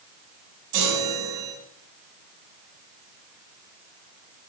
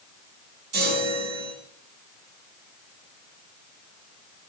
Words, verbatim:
(no speech)